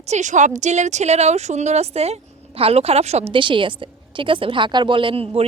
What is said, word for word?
সব জেলার ছেলেরাও সুন্দর আছে, ভালো খারাপ সব দেশেই আছে, ঠিক আছে। ঢাকার বলেন,